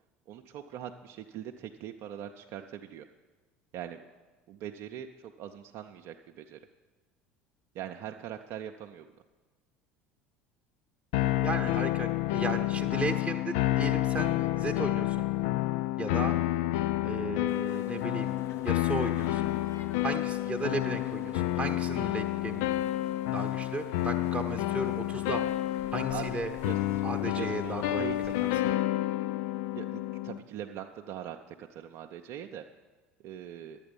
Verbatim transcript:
onu çok rahat bir şekilde tekleyip aradan çıkartabiliyor. Yani bu beceri çok azımsanmayacak bir beceri. Yani her karakter yapamıyor bunu. Yani harika. Yani şimdi late game'de diyelim sen Zed oynuyorsun. Ya da ee, ne bileyim Yasuo oynuyorsun. Hangisi ya da LeBlanc oynuyorsun. Hangisinin late game'i daha güçlü? Ben Gamma istiyorum otuzda. Hangisiyle A D C'ye daha kolay tek atarsın? Ya, tabii ki LeBlanc'ta daha rahat tek atarım A D C'ye de. Ee,